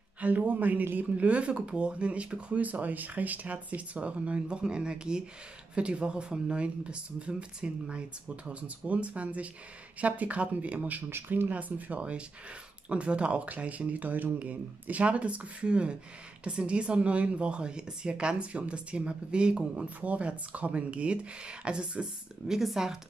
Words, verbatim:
Hallo meine lieben Löwegeborenen, ich begrüße euch recht herzlich zu eurer neuen Wochenenergie für die Woche vom neunten bis zum fünfzehnten Mai zweitausendzweiundzwanzig. Ich habe die Karten wie immer schon springen lassen für euch und würde auch gleich in die Deutung gehen. Ich habe das Gefühl, dass in dieser neuen Woche es hier ganz viel um das Thema Bewegung und Vorwärtskommen geht. Also es ist, wie gesagt,